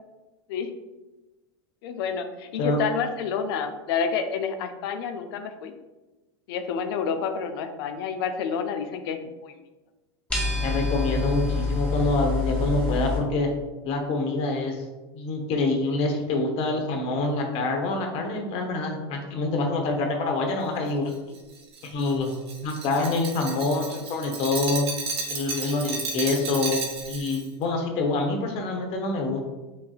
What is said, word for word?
Sí, qué bueno. ¿Y qué tal Pero Barcelona? La verdad que en, a España nunca me fui. Sí, estuve en Europa, pero no a España. Y Barcelona dicen que es muy lindo. te recomiendo muchísimo cuando algún día cuando puedas porque la comida es increíble. Si te gusta el jamón, la carne, bueno, la carne en verdad prácticamente vas a encontrar carne paraguaya, no vas a ir. Pero la carne, el jamón, sobre todo, el, el, el queso. Y bueno, si te, a mí personalmente no me gusta.